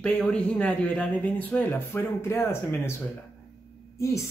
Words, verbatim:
P originario era de Venezuela, fueron creadas en Venezuela. Y